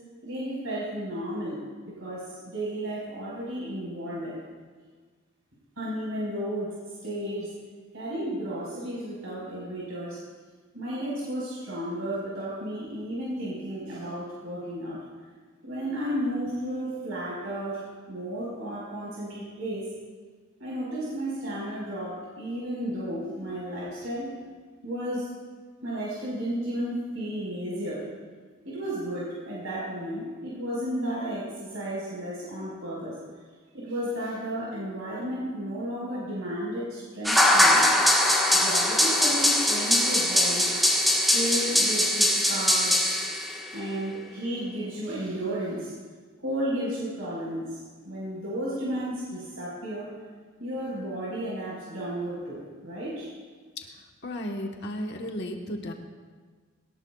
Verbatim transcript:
really felt normal because daily life already involved it. Uneven roads, stairs, carrying groceries without elevators. My legs were stronger without me even thinking about working out. When I moved to a flatter, more con- concentrated place, I noticed my stamina dropped even though my lifestyle was my lifestyle didn't even feel lazier. It was good at that moment. It wasn't that I exercised less on purpose. It was that the environment no longer demanded strength from me. Gravity felt friends to body. Heat gives you scars, and heat gives you endurance. Cold gives you tolerance. When those demands disappear, your body adapts downward too, right? Right, I relate to that